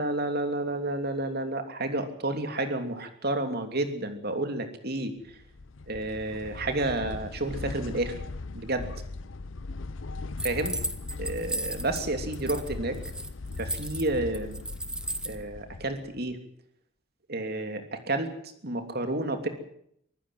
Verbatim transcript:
لا، لا، لا، لا، لا، لا، لا، لا، لأ، حاجة إيطالي، حاجة محترمة جدًا، باقول لك إيه، آآ حاجة شغل فاخر من الآخر، بجد. فاهم؟ آآ بس يا سيدي رُحت هناك، ففي آآ أكلت إيه، آآ أكلت مكرونة ب